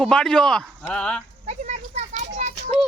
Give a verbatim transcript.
પાડજો. હા હા. પછી મારા પપ્પા કાતરા